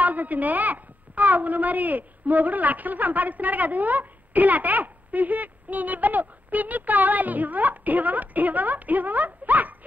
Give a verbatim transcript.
వచ్చింది. అవును మరి మొగుడు లక్షలు సంపాదిస్తున్నాడు కదా ఇలాటే. నేను ఇవ్వను, పిన్ని కావాలి. ఇవ్వ ఇవ్వ ఇవ్వ ఇవ్వ